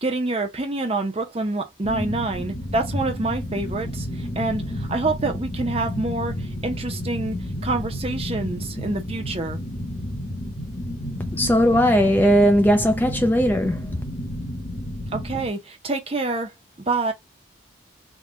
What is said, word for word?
getting your opinion on Brooklyn Nine-Nine. That's one of my favorites, and I hope that we can have more interesting conversations in the future. So do I, and guess I'll catch you later. Okay, take care. Bye.